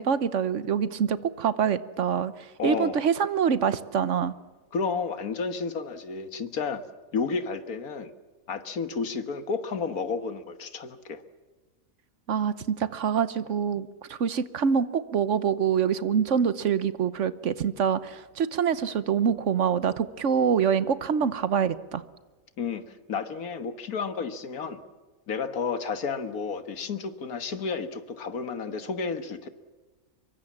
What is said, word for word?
대박이다. 여기, 여기 진짜 꼭 가봐야겠다. 일본도 어, 해산물이 맛있잖아. 그럼 완전 신선하지. 진짜 여기 갈 때는 아침 조식은 꼭 한번 먹어보는 걸 추천할게. 아, 진짜 가가지고 조식 한번 꼭 먹어보고 여기서 온천도 즐기고 그럴게. 진짜 추천해줘서 너무 고마워. 나 도쿄 여행 꼭 한번 가봐야겠다. 음, 나중에 뭐 필요한 거 있으면 내가 더 자세한 뭐 어디 신주쿠나 시부야 이쪽도 가볼 만한데 소개해 줄 테니까